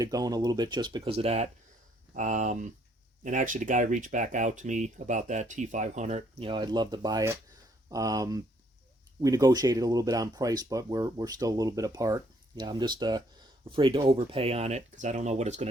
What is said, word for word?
going a little bit just because of that. Um, and actually the guy reached back out to me about that T five hundred. You know, I'd love to buy it. Um, we negotiated a little bit on price, but we're, we're still a little bit apart. Yeah, I'm just uh, afraid to overpay on it because I don't know what it's going to